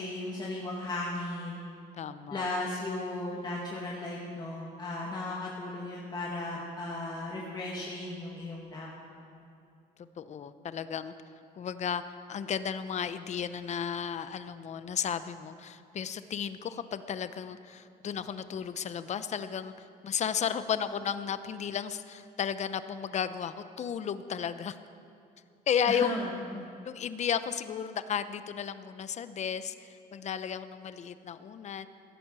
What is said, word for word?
yung sariwang hangin, Tama. plus yung natural light 'no, ah, nakakatulong yun para, ah, refreshing yung iyong nap. Totoo, talagang kumbaga ang ganda ng mga ideya na na ano mo, nasabi mo. Pero sa tingin ko kapag talagang dun ako natulog sa labas, talagang masasarapan ako ng nap, hindi lang s talaga nap ang magagawa ko, tulog talaga. Kaya yung yung hindi ako siguro na kahit dito na lang muna sa desk, maglalagay ako ng maliit na unan.